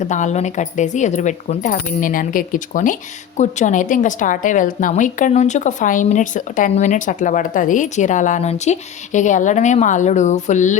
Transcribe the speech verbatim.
దానిలోనే కట్టేసి ఎదురు పెట్టుకుంటే అవి నేను వెనక ఎక్కించుకొని కూర్చొని అయితే ఇంకా స్టార్ట్ అయ్యి వెళ్తున్నాము. ఇక్కడ నుంచి ఒక ఫైవ్ మినిట్స్ టెన్ మినిట్స్ అట్లా పడుతుంది చీరాల నుంచి. ఇక వెళ్ళడమే మా అల్లుడు ఫుల్